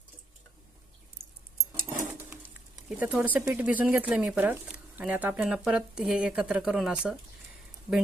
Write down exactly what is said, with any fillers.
इथं थोडंसं पीठ भिजून घेतलं मी परत आणि आता आपल्याला परत हे एकत्र करून असं